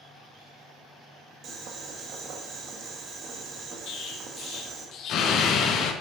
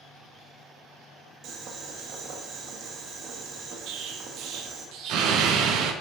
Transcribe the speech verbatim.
(no speech)